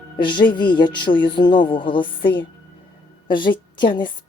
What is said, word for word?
Живі, я чую знову голоси, життя не спить.